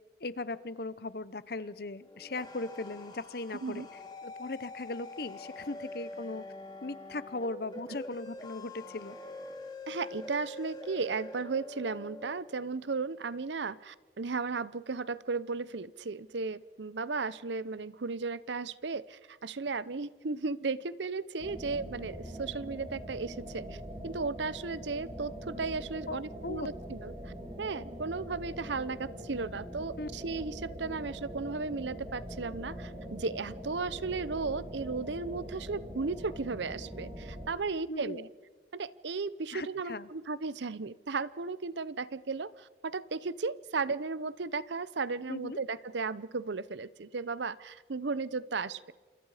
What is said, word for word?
এইভাবে আপনি কোনো খবর দেখা গেল যে শেয়ার করে ফেললেন যাচাই না করে। হুম। তো পরে দেখা গেল কি সেখান থেকে কোনো মিথ্যা খবর বা মজার কোনো ঘটনা ঘটেছিল? হ্যাঁ, এটা আসলে কি একবার হয়েছিল এমনটা। যেমন ধরুন আমি না মানে আমার আব্বুকে হঠাৎ করে বলে ফেলেছি যে, উম "বাবা আসলে মানে ঘূর্ণিঝড় একটা আসবে। আসলে আমি দেখে ফেলেছি যে মানে সোশ্যাল মিডিয়াতে একটা এসেছে। কিন্তু ওটা আসলে যে তথ্যটাই আসলে অনেক ওহো! পুরনো ছিল। হ্যাঁ? কোনোভাবে এটা হালনাগাদ ছিল না। তো হুম, সেই হিসাবটা না আমি আসলে কোনোভাবেই মিলাতে পারছিলাম না যে এত আসলে রোদ, এই রোদের মধ্যে আসলে ঘূর্ণিঝড় কিভাবে আসবে? আবার এই হুম, টাইমে। মানে এই বিষয়টা না আমার আচ্ছা। কোনভাবেই যায়নি। তারপরেও কিন্তু আমি দেখা গেল হঠাৎ দেখেছি সাডেন এর মধ্যে দেখা সাডেন এর হু, হু। মধ্যে দেখা যায় আব্বুকে বলে ফেলেছি যে, "বাবা ঘূর্ণিঝড় তো আসবে।"